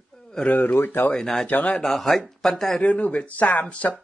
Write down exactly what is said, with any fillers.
rơ rủi tàu ấy nào chẳng á, đó hỏi bàn tay rơ nó về xàm sập